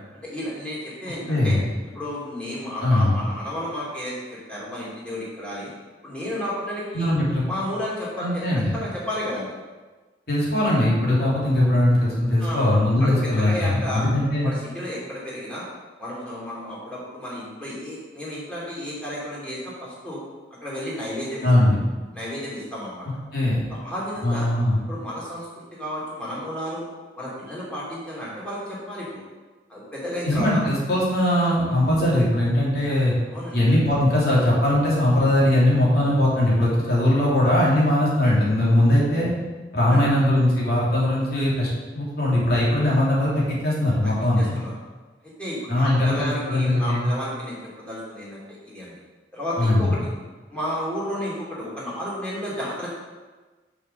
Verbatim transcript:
అంటే ఇలా నేను చెప్పేదేంటంటే, హ్మ్. ఇప్పుడు నే మా మా అవునండి. మా నాన్న వాళ్ళు మాకేదైతే చెప్పారో, మా ఇంటి దేవుడు ఇక్కడ అని, ఇప్పుడు నేను నా పిల్లలకి మనం చెప్పాం. మా మూలాన్ని చెప్పాలి. చె అంతే అండి. ఖచ్చితంగా చెప్పాలి గదండీ! తెలుసుకోవాలండి. ఇప్పుడు కాకపోతే ఇంకెప్పుడైనా తెలుసుకొని ఆ! తెలుసుకోవాలి. ముందు వాడికి తెలుసుకోవాలండి. పెద్దగయ్యాక ఎందుకంటే వాడు సిటీలో ఎక్కడ పెరిగినా మనం స మనం అప్పుడప్పుడు మన ఇంట్లో ఏ మేము ఇంట్లో అంటే ఏ కార్యక్రమం చేసినా ఫస్టు అక్కడ వెళ్లి నైవేద్యం ఇస్తాం. అవునండి. నైవేద్యం ఇస్తామనమాట. ఓకే. సో, ఆ విధంగా ఆహా! ఇప్పుడు మన సంస్కృతి కావచ్చు, మన మూలాలు మన పిల్లలు పాటించాలంటే వాళ్ళకి చెప్పాలిప్పుడు. ఆహ్, పెద్దగయిన నిజమండి. తర్వాత తెలుసుకోవాల్సిన కంపల్సరీ. ఇప్పుడేంటంటే అవునండి. ఇయన్నీ పో ఇంకా స చెప్పాలంటే సాంప్రదాయాలు ఇయన్నీ మొత్తం అన్నీ పోతున్నాయండి. ఇప్పుడొచ్చే చదువుల్లో కూడా అన్నీ మానేస్తున్నారండి. ఇంతకు ముందైతే అవునండి. రామాయణం గురించి, భారతం గురించి టెక్స్ట్ బుక్స్‌లో ఉండేయి. ఇప్పుడు అయి కూడా నెమ్మది నెమ్మదిగా తగ్గిచ్చేస్తున్నారు మొత్తం అంతా. తగ్గించేస్తున్నారు. అయితే ఇప్పుడు ఆ! నా ఇంకా రేపు పిల్లగానికి పిల్లలకి నా తెలియక పిల్లవానికి నేను చెప్పదలుచుకుందేంటంటే ఇది అండి. తర్వాత అవునండి. ఇంకొకటి మా ఊర్లోనే ఇంకొకటి ఒక నాలుగు నెలల్లో జాతర